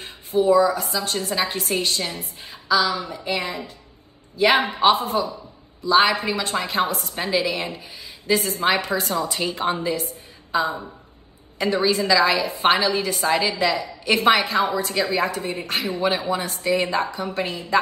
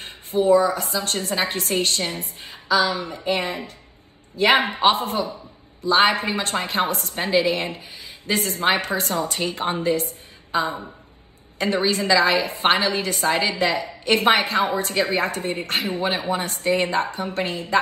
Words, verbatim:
for assumptions and accusations. Um, and yeah, off of a lie, pretty much my account was suspended. And this is my personal take on this. Um, and the reason that I finally decided that if my account were to get reactivated, I wouldn't want to stay in that company. That